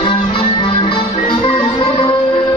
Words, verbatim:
(no speech)